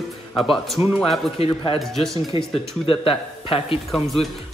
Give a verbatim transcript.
I bought two new applicator pads just in case the two that that packet comes with